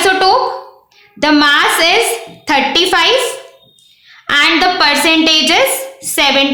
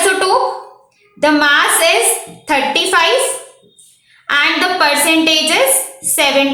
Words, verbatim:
isotope, the mass is thirty-five and the percentage is seventy.